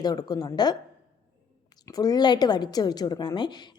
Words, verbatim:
ചെയ്ത് കൊടുക്കുന്നുണ്ട്. ഫുള്ളായിട്ട് വടിച്ചൊഴിച്ച് കൊടുക്കണമേ,